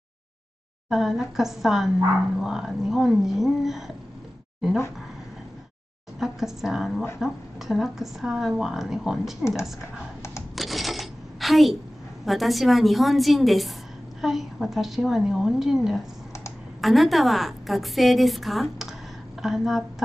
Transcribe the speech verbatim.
落さんは日本人の落さんはの田中さんは日本人ですか？はい、私は日本人です。はい、私は日本人です。あなたは学生ですか？あなた